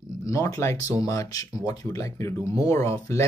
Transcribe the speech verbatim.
not liked so much, what you would like me to do more of, less